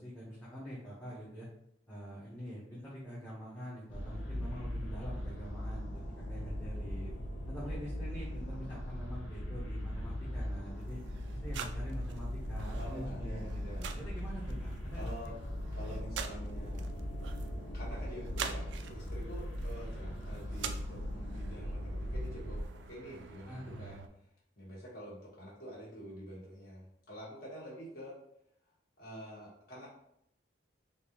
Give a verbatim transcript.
sehingga misalkan nih Kakak gitu ya, eee, ini pintar di keagamaan gitu atau mungkin memang lebih mendalam keagamaan jadi Kakak yang ngajarin, atau mungkin istri nih pintar misalkan memang bego di matematika, nah jadi istri yang ngajarin matematika. Oh iya gitu. Itu gimana tuh Kak? Kalau kalau misalnya anak aja gitu ya, istriku eee, di bidang matematika dia cukup oke nih gitu kan. Ini biasanya kalau untuk anak tuh ada tuh dibantunya. Kalau aku kadang lebih ke eee, karena